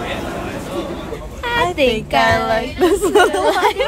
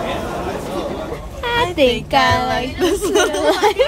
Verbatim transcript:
I think I like this little